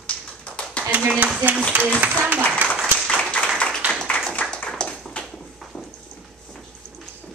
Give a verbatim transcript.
And their next dance is Samba.